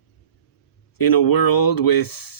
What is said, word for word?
in a world with